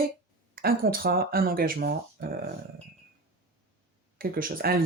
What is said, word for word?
un contrat, un engagement, euh, quelque chose, un livre.